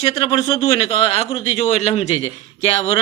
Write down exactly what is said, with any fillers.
ક્ષેત્રફળ શોધવું હોય ને તો આકૃતિ જોવો એટલે સમજાઈ જાય કે આ